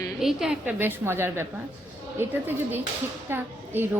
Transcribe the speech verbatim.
এইটা একটা বেশ মজার ব্যাপার। এটাতে যদি ঠিকঠাক এই